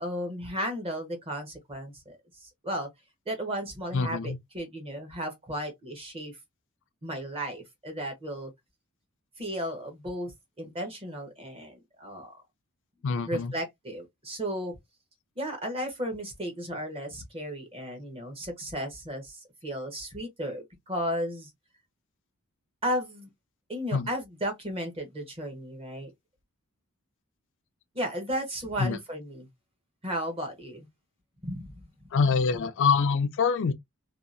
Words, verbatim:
um handle the consequences. Well, that one small habit Mhm. could, you know, have quietly shaped my life that will feel both intentional and uh, Mhm. reflective. So yeah, a life where mistakes are less scary and, you know, successes feel sweeter because I've, you know, Mhm. I've documented the journey, right? Yeah, that's one Yeah. for me. How about you? Uh, yeah. Um, for me.